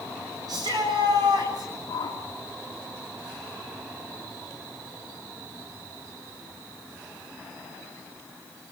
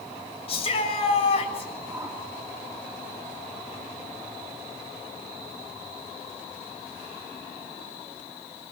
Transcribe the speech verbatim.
(no speech)